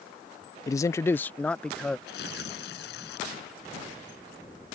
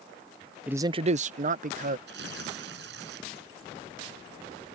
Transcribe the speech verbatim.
It is introduced not because